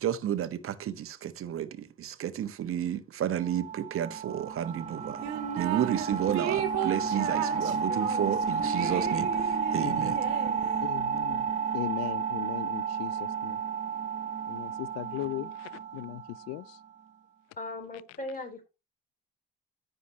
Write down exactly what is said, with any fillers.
just know that the package is getting ready. It's getting fully, finally prepared for handing over. May we receive all our blessings as we are waiting for in Jesus' name. Amen. Amen. Amen. In Jesus' name. Amen. Sister Glory, the mic is yours. Uh, my prayer